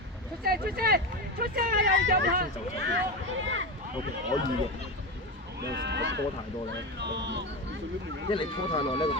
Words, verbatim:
出聲出聲出聲啊！有有下。O K 可以嘅，有時拖太多咧，因為你拖太耐咧個